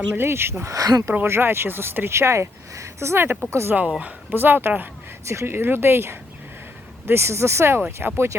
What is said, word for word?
Лічно проводжає чи зустрічає. Це, знаєте, показало. Бо завтра цих людей десь заселять, а потім